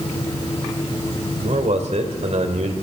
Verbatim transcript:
Nor was it an unusual